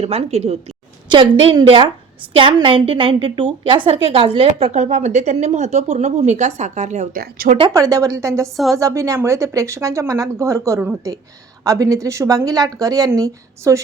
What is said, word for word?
निर्माण केली होती. चक दे India, scam nineteen ninety two यासारख्या गाजलेल्या प्रकल्पामध्ये त्यांनी महत्त्वपूर्ण भूमिका साकारल्या होत्या. छोट्या पडद्यावरील त्यांच्या सहज अभिनयामुळे ते प्रेक्षकांच्या मनात घर करून होते. अभिनेत्री शुभांगी लाटकर यांनी सोशल